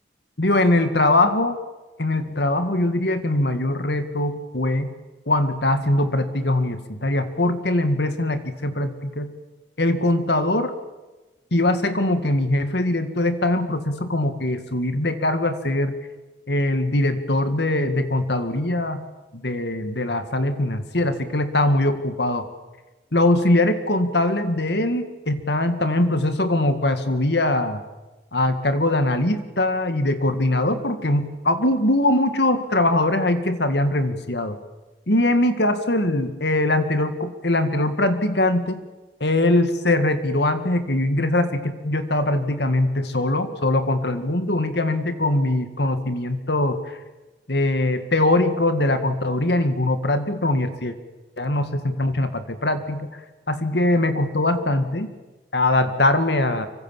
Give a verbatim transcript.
Digo, en el trabajo, en el trabajo yo diría que mi mayor reto fue cuando estaba haciendo prácticas universitarias, porque la empresa en la que hice prácticas, el contador que iba a ser como que mi jefe directo, él estaba en proceso como que de subir de cargo a ser el director de, de contaduría de, de la sala financiera, así que él estaba muy ocupado. Los auxiliares contables de él estaban también en proceso como para subir a a cargo de analista y de coordinador, porque hubo muchos trabajadores ahí que se habían renunciado. Y en mi caso, el, el anterior, el anterior practicante, él se retiró antes de que yo ingresara, así que yo estaba prácticamente solo, solo contra el mundo, únicamente con mis conocimientos eh, teóricos de la contaduría, ninguno práctico. La universidad no se centra mucho en la parte práctica, así que me costó bastante adaptarme a